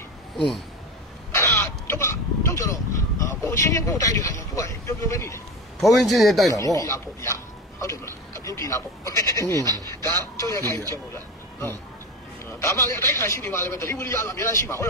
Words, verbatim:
嗯。啊，咁啊，通常咯，啊，嗰個青青哥帶住行人都係標標俾你。普遍青青帶人喎。變下仆呀，好掂啦，變變下仆。嗯。但係做嘢睇唔着啦。嗯。但係嘛，你睇下先，你話你咪第呢啲廿零嘢啦，先嘛可能。